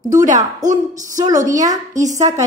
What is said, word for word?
dura un solo día y saca